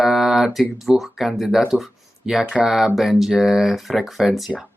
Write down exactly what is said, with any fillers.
dla tych dwóch kandydatów, jaka będzie frekwencja.